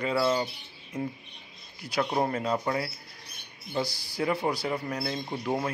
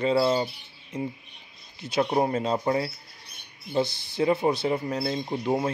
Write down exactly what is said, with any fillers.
वगैरह इन चक्करों में ना पड़े। बस सिर्फ़ और सिर्फ मैंने इनको दो महीने